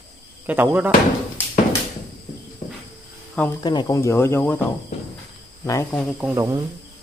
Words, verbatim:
cái tủ đó đó. Không, cái này con dựa vô cái tủ. Nãy con con đụng